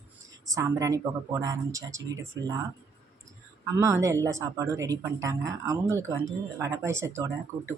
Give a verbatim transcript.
சாம்பிராணி புகை போட ஆரம்பித்தாச்சு வீடு ஃபுல்லாக. அம்மா வந்து எல்லா சாப்பாடும் ரெடி பண்ணிட்டாங்க. அவங்களுக்கு வந்து வடை பாயசத்தோட கூட்டு